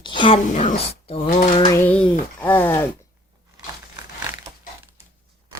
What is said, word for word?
Have no story. Ugh.